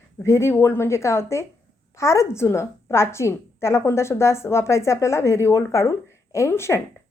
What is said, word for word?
Very old म्हणजे काय होते, फारच जुनं, प्राचीन. त्याला कोणता शब्द वापरायचा आपल्याला, व्हेरी ओल्ड काढून एन्शंट.